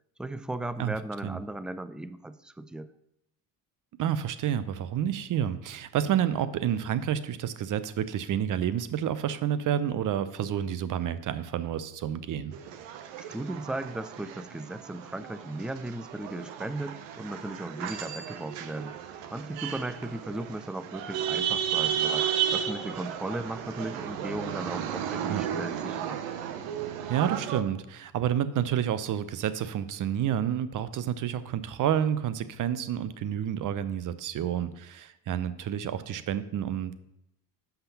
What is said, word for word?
Solche Vorgaben Ah, werden dann in verstehe. anderen Ländern ebenfalls diskutiert. Ah, verstehe, aber warum nicht hier? Weiß man denn, ob in Frankreich durch das Gesetz wirklich weniger Lebensmittel auch verschwendet werden oder versuchen die Supermärkte einfach nur es zu umgehen? Studien zeigen, dass durch das Gesetz in Frankreich mehr Lebensmittel gespendet und natürlich auch weniger weggeworfen werden. Manche Supermärkte, die versuchen es dann auch möglichst einfach zu halten, aber öffentliche Kontrolle macht natürlich Umgehung dann auch oft irgendwie schnell sichtbar. Ja, das stimmt. Aber damit natürlich auch so Gesetze funktionieren, braucht es natürlich auch Kontrollen, Konsequenzen und genügend Organisation. Ja, natürlich auch die Spenden, um